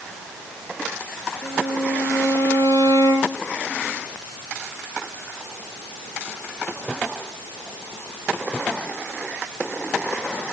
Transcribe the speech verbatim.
(no speech)